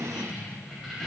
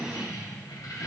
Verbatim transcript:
(no speech)